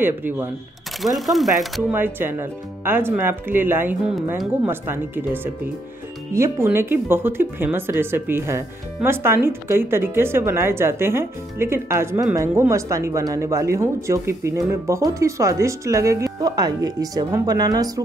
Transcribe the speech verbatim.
Everyone, welcome back to my channel. आज मैं आपके लिए लाई हूँ मैंगो मस्तानी की रेसिपी। ये पुणे की बहुत ही फेमस रेसिपी है। मस्तानी कई तरीके से बनाए जाते हैं, लेकिन आज मैं मैंगो मस्तानी बनाने वाली हूँ जो कि पीने में बहुत ही स्वादिष्ट लगेगी। तो आइए इसे हम बनाना शुरू